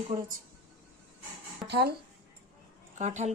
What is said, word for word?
করেছি কাঁঠাল কাঁঠাল